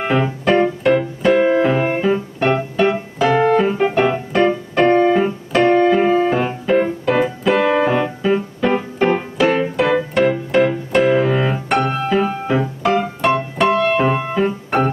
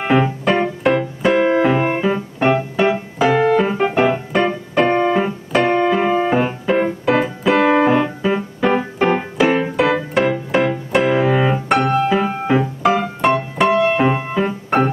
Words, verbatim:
(no speech)